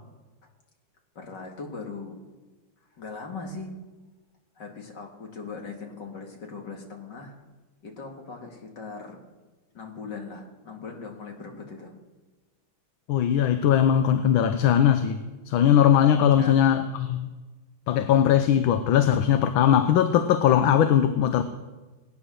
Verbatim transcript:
Setelah itu baru gak lama sih, habis aku coba naikin kompresi ke dua belas setengah, itu aku pakai sekitar enam bulan lah. enam bulan udah mulai berebut itu. Oh iya, itu emang kendala di sana sih. Soalnya normalnya kalau misalnya pakai kompresi dua belas harusnya pertama itu tetap golong awet untuk motor